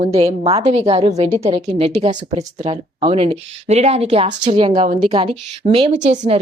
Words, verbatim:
ముందే మాధవి గారు వెండితెరకి నెట్టిగా సుపరిచితురాలు. అవునండి, వినడానికి ఆశ్చర్యంగా ఉంది, కానీ మేము చేసిన